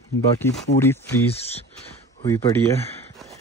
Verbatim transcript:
बाकी पूरी फ्रीज हुई पड़ी है।